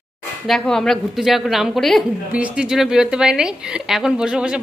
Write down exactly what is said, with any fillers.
দেখো আমরা ঘুরতে যাওয়ার নাম করে বৃষ্টির জন্য বেরোতে পারিনি, এখন বসে বসে